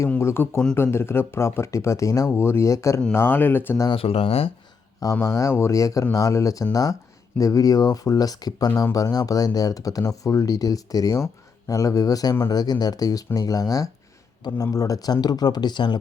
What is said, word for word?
உங்களுக்கு கொண்டு வந்திருக்கிற ப்ராப்பர்ட்டி பார்த்தீங்கன்னா ஒரு ஏக்கர் நாலு லட்சம் தாங்க சொல்கிறாங்க. ஆமாங்க, ஒரு ஏக்கர் நாலு லட்சம் தான். இந்த வீடியோவை ஃபுல்லாக ஸ்கிப் பண்ணாமல் பாருங்கள். அப்போ தான் இந்த இடத்த பற்றின ஃபுல் டீட்டெயில்ஸ் தெரியும். நல்லா விவசாயம் பண்ணுறதுக்கு இந்த இடத்த யூஸ் பண்ணிக்கலாங்க. அப்புறம் நம்மளோட சந்துரு ப்ராப்பர்ட்டிஸ் சேனலை